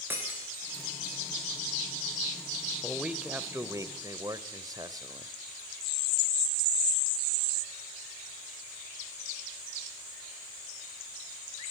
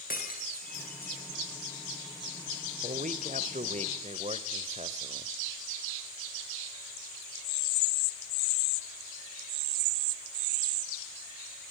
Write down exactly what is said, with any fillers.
For week after week, they worked incessantly.